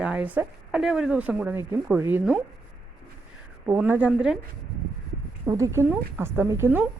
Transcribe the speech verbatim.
ആയുസ് അല്ലെങ്കിൽ ഒരു ദിവസം കൂടെ നിൽക്കും, കൊഴിയുന്നു. പൂർണ്ണചന്ദ്രൻ ഉദിക്കുന്നു, അസ്തമിക്കുന്നു.